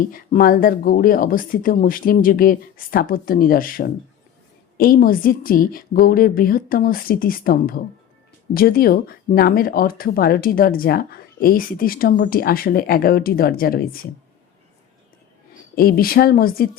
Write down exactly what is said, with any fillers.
মালদার গৌড়ে অবস্থিত মুসলিম যুগের স্থাপত্য নিদর্শন। এই মসজিদটি গৌড়ের বৃহত্তম স্মৃতিস্তম্ভ। যদিও নামের অর্থ বারোটি দরজা, এই স্মৃতিস্তম্ভটি আসলে এগারোটি দরজা রয়েছে। এই বিশাল মসজিদটি